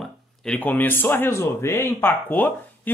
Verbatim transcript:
Ele começou a resolver, empacou e